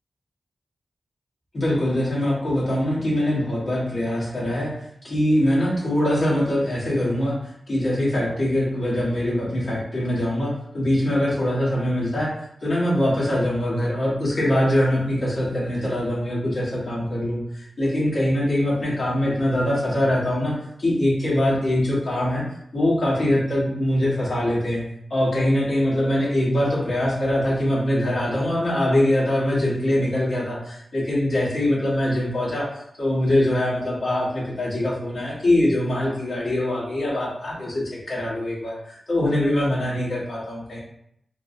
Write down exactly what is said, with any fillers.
बिल्कुल, जैसे मैं आपको बताऊँ ना कि मैंने बहुत बार प्रयास करा है कि मैं ना थोड़ा-सा मतलब ऐसे करूँगा कि जैसे ही फैक्ट्री के व जब मेरी अपनी फैक्ट्री में जाऊँगा, तो बीच में अगर थोड़ा-सा समय मिलता है, तो ना मैं वापस आ जाऊँगा घर और उसके बाद जो है मैं अपनी कसरत करने चला जाऊँ या कुछ ऐसा काम कर लूँ। लेकिन कहीं न कहीं मैं अपने काम में इतना ज़्यादा फँसा रहता हूँ ना कि एक के बाद एक जो काम है, वो काफ़ी हद तक मुझे फँसा लेते हैं। और कहीं न कहीं मतलब मैंने एक बार तो प्रयास करा था कि मैं अपने घर आ जाऊँ और मैं आ भी गया था और मैं जिम के लिए निकल गया था। लेकिन जैसे ही मतलब मैं जिम पहुँचा, तो मुझे जो है मतलब अ, अपने पिताजी का फ़ोन आया कि जो माल की गाड़ी है वो आ गई है, अब आप आके उसे चेक करा लो एक बार। तो उन्हें भी मैं मना नहीं कर पाता हूँ कहीं